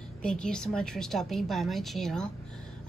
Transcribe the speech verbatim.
Thank you so much for stopping by my channel.